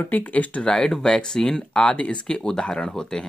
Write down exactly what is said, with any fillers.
Asteroid vaccine आदि इसके उदाहरण होते हैं।